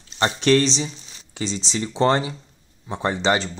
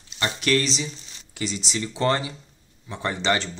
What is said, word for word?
A case, case de silicone, uma qualidade boa.